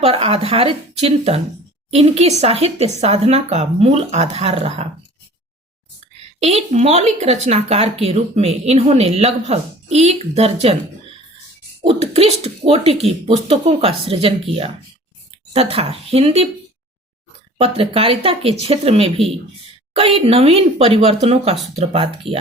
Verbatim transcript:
पर आधारित चिंतन इनकी साहित्य साधना का मूल आधार रहा। एक मौलिक रचनाकार के रूप में इन्होंने लगभग एक दर्जन उत्कृष्ट कोटि की पुस्तकों का सृजन किया तथा हिंदी पत्रकारिता के क्षेत्र में भी कई नवीन परिवर्तनों का सूत्रपात किया।